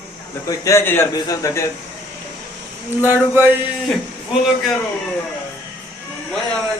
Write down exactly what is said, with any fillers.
કોઈ કહે કે યાર બેસન દટે લાડુભાઈ બોલો કેરો